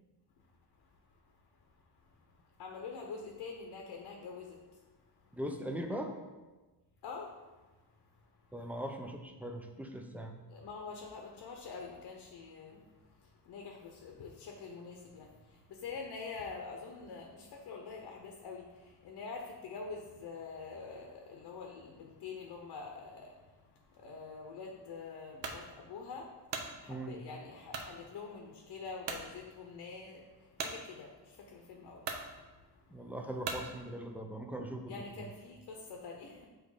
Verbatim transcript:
عملوا لها جزء تاني انها كانها اتجوزت. اتجوزت الامير بقى؟ اه طيب ما اعرفش، ما شفتش ما شفتوش لسه يعني. ما هو ما اتشهرش قوي، ما كانش ناجح بالشكل المناسب يعني. بس هي ان هي اظن مش فاكره والله الاحداث قوي، ان هي عرفت تتجوز اللي هو البنتين اللي هم ولاد ابوها، يعني حلت لهم المشكله وجوزتهم ناس كده. مش فاكره الفيلم قوي والله. حلو خالص من غير ده، ممكن اشوفه يعني. كان في قصه تانيه